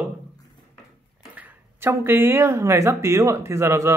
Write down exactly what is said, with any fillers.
Trong cái ngày Giáp Tý đúng không ạ, thì giờ là giờ